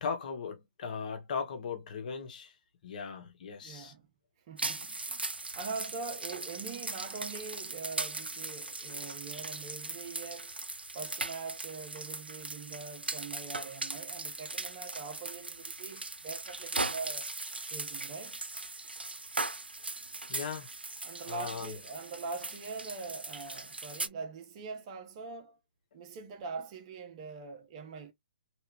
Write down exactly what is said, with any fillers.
Talk about uh, talk about revenge. Yeah, Yeah. yes. And also a- any not only uh, this uh, year and every year first match uh, they will be win the Chennai or M I and the second match opposite will be definitely win the chasing, right? Yeah. And the last Uh, year, and the last year, uh, uh, sorry, the, this year's also missed that R C B and uh, M I.